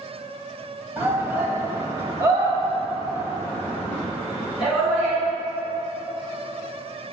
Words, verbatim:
(no speech)